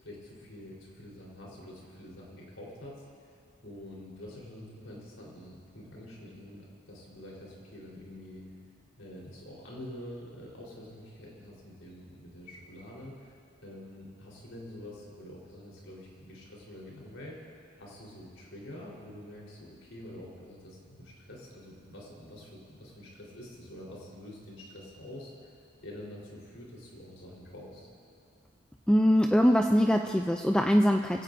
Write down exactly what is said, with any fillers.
vielleicht zu viel, zu viele Sachen hast oder zu viele Sachen gekauft hast. Und du hast ja schon einen super interessanten Punkt angeschnitten, dass du gesagt hast, okay, wenn irgendwie, äh, dass du auch andere äh, Auswahlmöglichkeiten hast mit, dem, mit der Schokolade. Ähm, hast du denn sowas, weil du auch gesagt hast, glaube ich, gestresst oder gelangweilt, hast du so einen Trigger, wo du merkst, okay, weil du auch gesagt hast, Stress, also was, was, für, was für ein Stress ist es oder was löst den Stress aus, der dann dazu führt, dass du auch Sachen kaufst? Mm, Irgendwas Negatives oder Einsamkeit